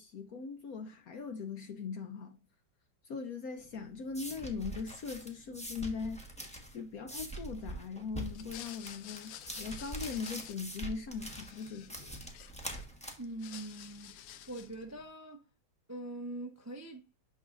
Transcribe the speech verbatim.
习工作还有这个视频账号，所以我就在想，这个内容的设置是不是应该就不要太复杂，然后能够让我能够比较方便能够剪辑和上传的这种。嗯，我觉得，嗯，可以